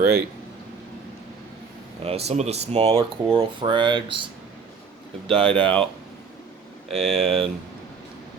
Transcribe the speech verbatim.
Great. Uh, some of the smaller coral frags have died out, and